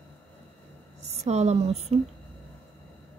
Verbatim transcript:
sağlam olsun.